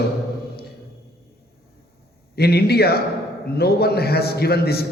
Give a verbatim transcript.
In India, no one has given this